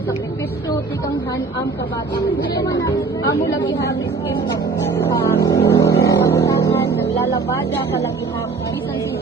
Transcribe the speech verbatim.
Sakripisyo, kitanghan, am kabatang amo lagihang iskin, pagkakaroon, naglalabada, kalagihang, bisan